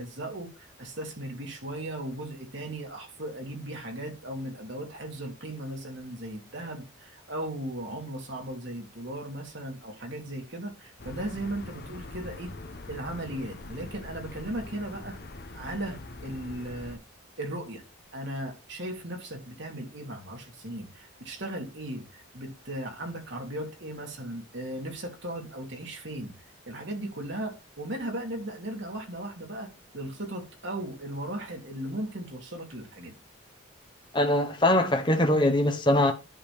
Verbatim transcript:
اجزأه استثمر بيه شوية، وجزء تاني اجيب بيه حاجات او من ادوات حفظ القيمة مثلا زي الذهب او عملة صعبة زي الدولار مثلا او حاجات زي كده. فده زي ما انت بتقول كده ايه العمليات. لكن انا بكلمك هنا بقى على الرؤية. انا شايف نفسك بتعمل ايه بعد عشر سنين، بتشتغل ايه، بت... عندك عربيات ايه مثلا، آه نفسك تقعد او تعيش فين، الحاجات دي كلها. ومنها بقى نبدأ نرجع واحدة واحدة بقى للخطط او المراحل اللي ممكن توصلك للحاجات دي. انا فاهمك في حكايه الرؤيه دي، بس انا